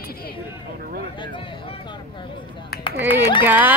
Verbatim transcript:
There you go.